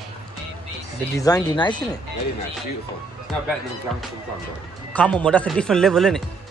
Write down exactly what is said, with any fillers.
The design is nice, isn't it? Very nice, beautiful. It's not better than Glam Sultan, though. Kama mod, that's a different level, isn't it?